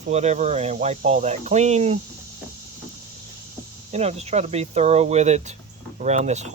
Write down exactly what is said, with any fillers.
whatever and wipe all that clean. You know, just try to be thorough with it around this